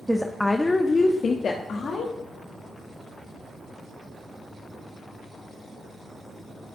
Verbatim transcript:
Does either of you think that I